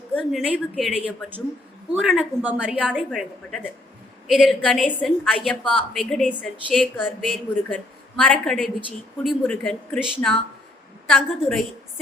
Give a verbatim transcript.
நினைவு கேடயம் மற்றும் பூரண கும்ப மரியாதை வழங்கப்பட்டது. இதில் கணேசன், ஐயப்பா, வெங்கடேசன், சேகர், வேல்முருகன், மரக்கடை விஜி, குடிமுருகன், கிருஷ்ணா, தங்கதுரை,